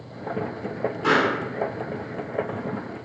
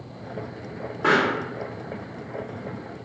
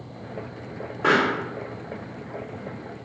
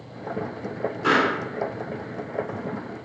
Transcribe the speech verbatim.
(no speech)